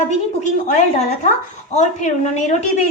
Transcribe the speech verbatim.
अभी ने cooking oil डाला था और फिर उन्होंने रोटी बेली।